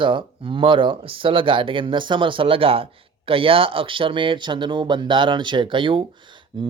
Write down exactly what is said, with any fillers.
મર સલગા એટલે કે નસમર સલગા કયા અક્ષરમેળ છંદનું બંધારણ છે? કયું?